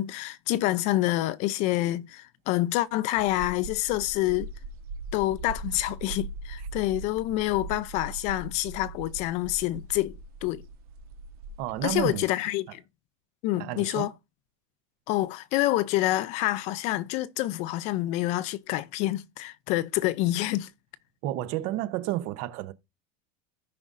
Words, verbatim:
基本上的一些嗯状态啊，还是设施都大同小异，对，都没有办法像其他国家那么先进，对。哦，而且我觉那么你得还有一点，嗯，啊，你说。你说。哦，因为我觉得他好像就是政府好像没有要去改变的这个意愿。我我觉得那个政府他可能